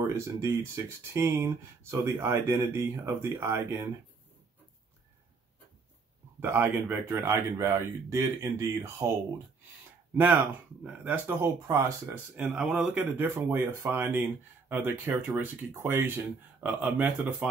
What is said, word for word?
is indeed sixteen. So the identity of the eigen, the eigenvector and eigenvalue did indeed hold. Now, that's the whole process. And I want to look at a different way of finding uh, the characteristic equation, uh, a method of finding